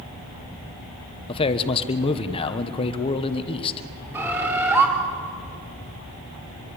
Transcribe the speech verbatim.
Affairs must be moving now in the great world in the east.